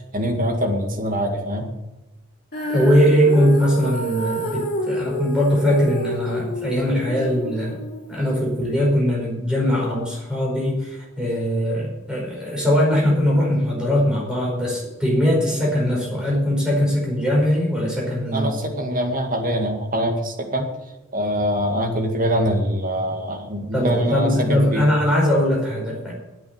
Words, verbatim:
يعني يمكن اكتر من الانسان العادي، فاهم؟ طب وايه ايه كنت مثلا بت... انا كنت برضو فاكر ان انا في ايام الحياه ال- انا في الكليه كنا نتجمع انا واصحابي. آه، آه، سواء ان احنا كنا نروح محاضرات مع بعض، بس تجميع السكن نفسه، هل كنت ساكن سكن جامعي ولا انا سكن؟ في سكن جامعي حاليا، يعني حاليا في السكن. آه انا كنت بعيد عن ال- المكان طب اللي طب انا ساكن طب فيه. انا انا عايز اقول لك حاجه الحقيقة.